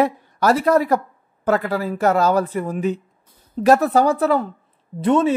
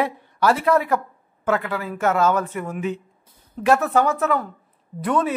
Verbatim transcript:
అధికారిక ప్రకటన ఇంకా రావాల్సి ఉంది. గత సంవత్సరం జూన్